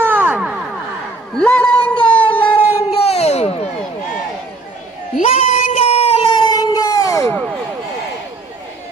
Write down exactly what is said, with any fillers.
लड़ेंगे लड़ेंगे लड़ेंगे